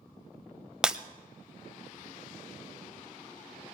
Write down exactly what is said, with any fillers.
(no speech)